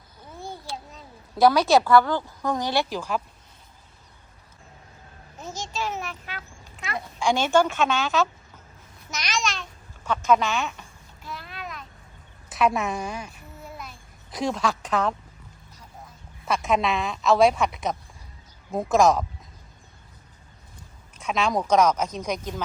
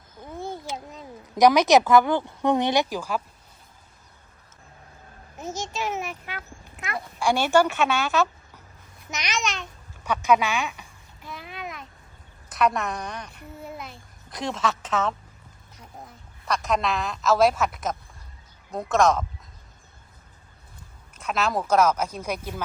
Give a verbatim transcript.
นี่เก็บนั่นยังไม่เก็บครับลูกลูกนี้เล็กอยู่ครับอันนี้ต้นอะไรครับครับอันนี้ต้นคะน้าครับน้าอะไรผักคะน้าคะน้าอะไรคะน้าคืออะไรคือผักครับผักอะไรผักคะน้าเอาไว้ผัดกับหมูกรอบคะน้าหมูกรอบอาคินเคยกินไหม